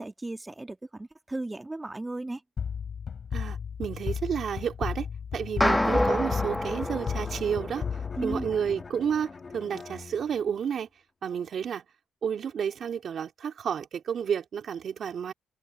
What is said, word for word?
thể chia sẻ được cái khoảnh khắc thư giãn với mọi người nè. À, mình thấy rất là hiệu quả đấy, tại vì mình cũng có một số cái giờ trà chiều đó, thì mọi Ừm. người cũng, a, thường đặt trà sữa về uống này, và mình thấy là, ôi, lúc đấy sao như kiểu là thoát khỏi cái công việc nó cảm thấy thoải mái.